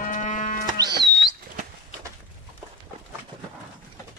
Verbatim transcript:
(no speech)